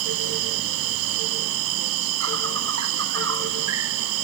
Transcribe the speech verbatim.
(no speech)